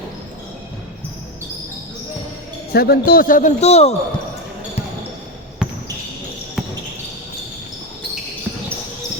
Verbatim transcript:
seven two, seven two.